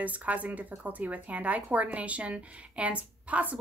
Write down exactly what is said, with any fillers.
is causing difficulty with hand-eye coordination and possibly